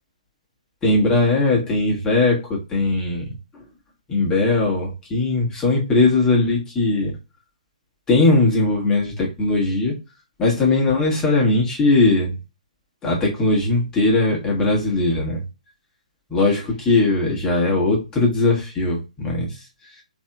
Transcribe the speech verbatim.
Tem Embraer, tem Iveco, tem Imbel, que são empresas ali que têm um desenvolvimento de tecnologia, mas também não necessariamente a tecnologia inteira é é brasileira, né? Lógico que já é outro desafio, mas